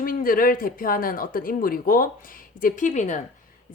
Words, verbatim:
주민들을 대표하는 어떤 인물이고, 이제 피비는